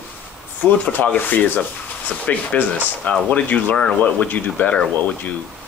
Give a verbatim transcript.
Food photography is a, it's a big business. Uh, what did you learn? What would you do better? What would you